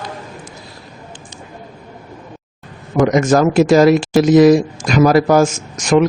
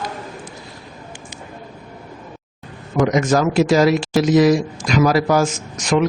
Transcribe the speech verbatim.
और एग्ज़ाम की तैयारी के लिए हमारे पास सोल्व